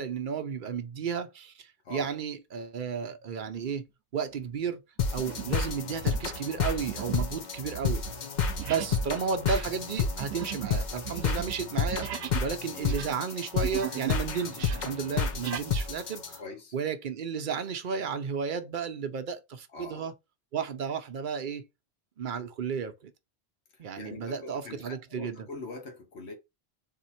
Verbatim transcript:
إن هو بيبقى مدّيها آه. يعني آآ يعني إيه، وقت كبير أو لازم مدّيها تركيز كبير أوي أو مجهود كبير أوي، بس طالما هو ادّاها الحاجات دي هتمشي معاه، فالحمد لله مشيت معايا، ولكن اللي زعّلني شوية يعني ما ندمتش، الحمد لله ما ندمتش في الآخر، كويس. ولكن اللي زعّلني شوية على الهوايات بقى اللي بدأت أفقدها آه. واحدة، واحدة بقى إيه، مع الكُلّية وكده، يعني يعني ب بدأت ب أفقد حاجات كتير بتخلّي جدًا. كل وقتك الكُلّية.